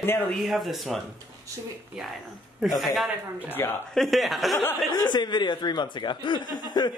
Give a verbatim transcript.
Natalie, you have this one. Should we? Yeah, I know. Okay. I got it from Joe. Yeah. Yeah. Same video three months ago.